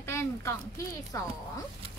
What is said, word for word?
เป็นกล่องที่สอง